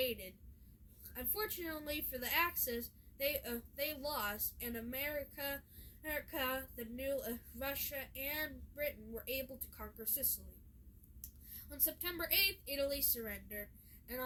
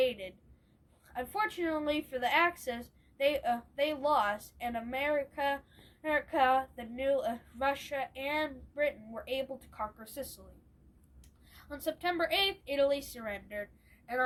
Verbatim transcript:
created. Unfortunately for the Axis, they uh, they lost, and America, America, the new uh, Russia, and Britain were able to conquer Sicily. On September eighth, Italy surrendered.